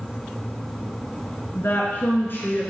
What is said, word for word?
The plum tree